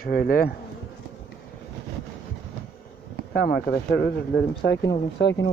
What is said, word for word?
Şöyle. Tamam arkadaşlar, özür dilerim. Sakin olun, sakin olun.